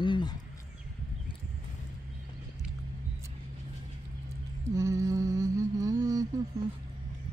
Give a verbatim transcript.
Mm. Mm-hmm.